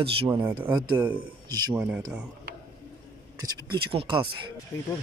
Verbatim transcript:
هاد الجوان هذا هاد الجوان هذا كتبدلو تيكون قاصح.